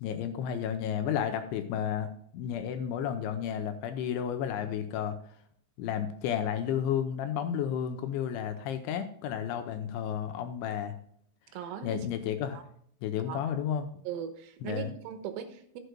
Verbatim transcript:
Nhà em cũng hay dọn nhà, với lại đặc biệt mà nhà em mỗi lần dọn nhà là phải đi đôi với lại việc ờ, làm chà lại lư hương, đánh bóng lư hương, cũng như là thay cát với lại lau bàn thờ ông bà. Có, nhà nói chung nhà chị có, có, nhà chị cũng có có. rồi đúng không? Ừ, nó như Dạ. phong tục ấy.